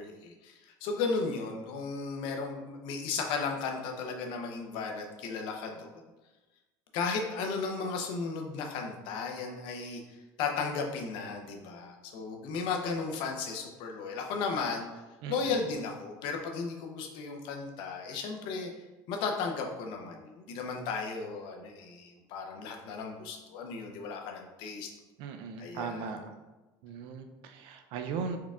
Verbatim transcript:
Eh. So ganun yun, kung merong may isa ka lang kanta talaga na maging banat kilala ka dun, kahit ano ng mga sumunod na kanta yan ay tatanggapin na, 'di ba? So may mga ganong fans, eh, super loyal. Ako naman, loyal din ako, pero 'pag hindi ko gusto yung kanta, eh, siyempre matatanggap ko naman yun. Hindi naman tayo ano, eh, parang lahat na lang gusto. Ano yun, 'di wala ka ng taste, Mm, ayan. tama. Hmm, ayun.